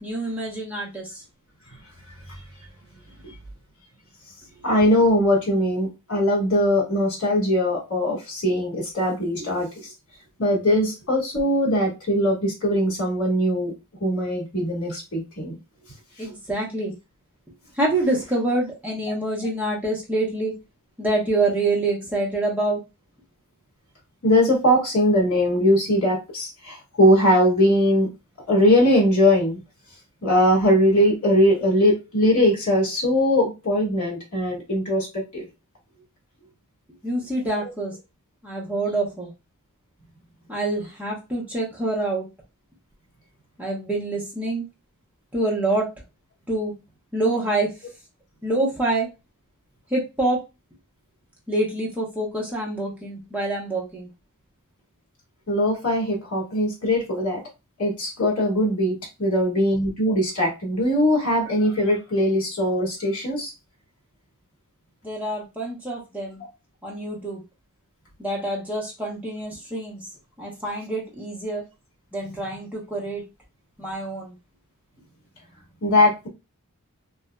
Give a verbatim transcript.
new emerging artists. I know what you mean. I love the nostalgia of seeing established artists. But there's also that thrill of discovering someone new who might be the next big thing. Exactly. Have you discovered any emerging artists lately that you are really excited about? There's a folk singer named Lucy Dacus who have been really enjoying. Uh, her really, re, uh, ly- lyrics are so poignant and introspective. Lucy Dacus. I've heard of her. I'll have to check her out. I've been listening to a lot to low hi lo-fi hip hop lately for focus I'm working while I'm working. Lo-fi hip hop is great for that. It's got a good beat without being too distracting. Do you have any favorite playlists or stations? There are a bunch of them on YouTube that are just continuous streams. I find it easier than trying to create my own. That